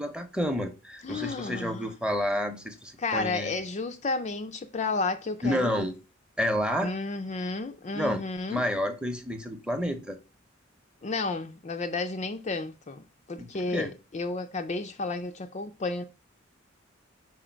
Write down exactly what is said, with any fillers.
do Atacama. Não sei se você já ouviu falar, não sei se você Cara, é conhece. justamente pra lá que eu quero ir. Não, é lá? Uhum, Não, uhum. maior coincidência do planeta. Não, na verdade nem tanto. Por quê? Porque eu acabei de falar que eu te acompanho